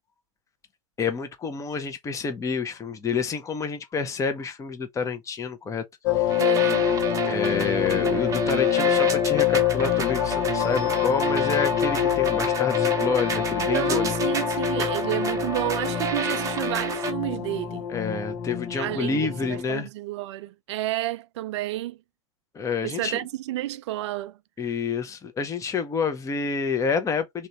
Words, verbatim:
É muito comum a gente perceber os filmes dele, assim como a gente percebe os filmes do Tarantino, correto? É, o do Tarantino, só pra te recapitular, talvez você não saiba qual, mas é aquele que tem o Bastardos e Glórias, aquele bem Sim, violento. sim, ele é muito bom. Acho que a gente assistiu vários filmes dele, É, teve o Django além desse Livre, né? Bastardos Inglórios. É, também. É, a Isso eu até gente, assisti na escola. isso, a gente chegou a ver, é na época de